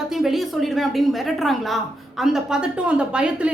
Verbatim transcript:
எல்லாத்தையும் வெளியே சொல்லிடுவேன் அப்படின்னு மிரட்டுறாங்களா, அந்த பதட்டம் அந்த பயத்தில்